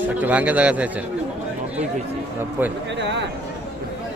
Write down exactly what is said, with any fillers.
একটু ভাঙে দেখা চাইছেন নব্বই নব্বই